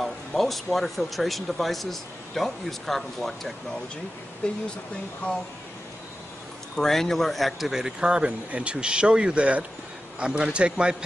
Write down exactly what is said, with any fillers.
Most water filtration devices don't use carbon block technology. They use a thing called granular activated carbon. And to show you that, I'm going to take my